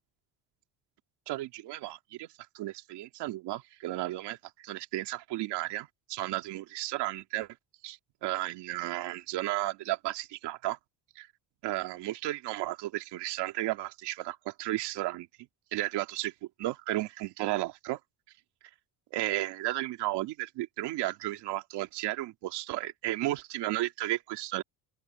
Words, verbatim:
Ciao Luigi, come va? Ieri ho fatto un'esperienza nuova che non avevo mai fatto, un'esperienza culinaria. Sono andato in un ristorante eh, in eh, zona della Basilicata, eh, molto rinomato perché è un ristorante che ha partecipato a quattro ristoranti ed è arrivato secondo per un punto dall'altro. E dato che mi trovo lì per, per un viaggio, mi sono fatto consigliare un posto e, e molti mi hanno detto che questo